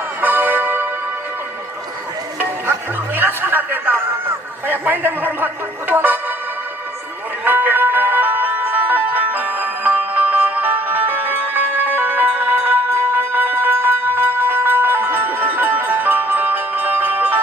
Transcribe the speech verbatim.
Kira sudah kita kayak main dan menghormat betul.